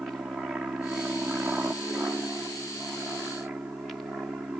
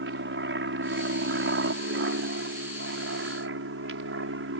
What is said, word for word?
(no speech)